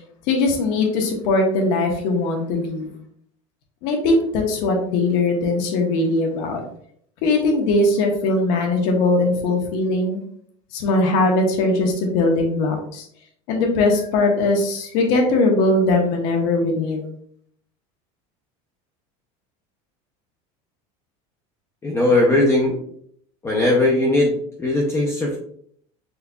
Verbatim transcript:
So you just need to support the life you want to live. And I think that's what daily routines are really about. Creating days that feel manageable and fulfilling. Small habits are just the building blocks. And the best part is we get to rebuild them whenever we need. You know, everything, whenever you need, really takes the